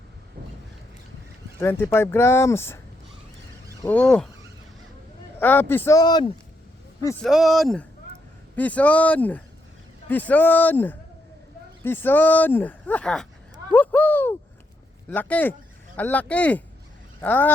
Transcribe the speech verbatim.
twenty-five grams. Oh. Ah, pison. Pison. Pison. Pison. Pison. Woohoo! Laki. Ang laki. Ah.